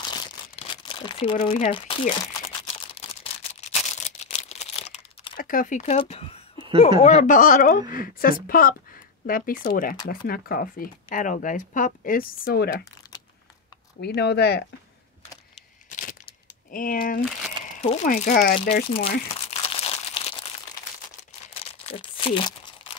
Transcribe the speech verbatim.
Let's see, what do we have here? A coffee cup or a bottle. It says pop. That be soda. That's not coffee at all, guys. Pop is soda. We know that. And oh my god, there's more. Let's see.